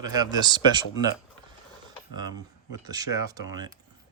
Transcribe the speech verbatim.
to have this special nut um, with the shaft on it.